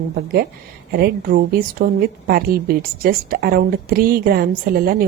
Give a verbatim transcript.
ಬಗ್ಗೆ red Ruby stone with pearl beads just around three grams ಅಲ್ಲೆಲ್ಲ ನೀವು